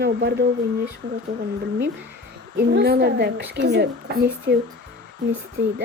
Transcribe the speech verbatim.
Бардығы емешім қосылғанын білмеймін. Емнің аларда кішкене не істеу не істейді.